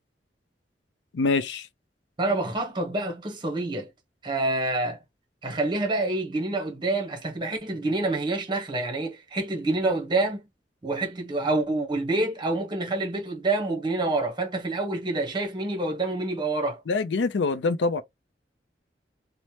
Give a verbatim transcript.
ماشي. فانا بخطط بقى القصه ديت، آه، اخليها بقى ايه، جنينه قدام، اصل هتبقى حته جنينه ما هياش نخله، يعني ايه حته جنينه قدام وحته، او البيت، او ممكن نخلي البيت قدام والجنينه ورا. فانت في الاول كده شايف مين يبقى قدام ومين يبقى ورا؟ لا، الجنينه تبقى قدام طبعا.